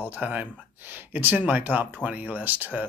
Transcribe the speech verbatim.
all time. It's in my top twenty list, uh,